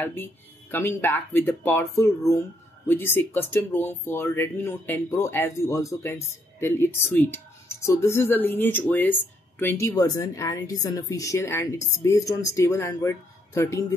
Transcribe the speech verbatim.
I'll be coming back with the powerful ROM, which is a custom ROM for Redmi Note ten Pro, as you also can tell it's sweet. So this is the Lineage O S twenty version, and it is unofficial and it is based on stable Android thirteen with